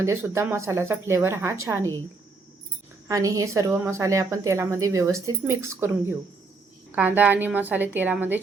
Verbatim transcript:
मध्ये सुद्धा मसाल्याचा फ्लेवर हा छान येईल. आणि हे सर्व मसाले आपण तेलामध्ये व्यवस्थित मिक्स करून घेऊ. कांदा आणि मसाले तेलामध्ये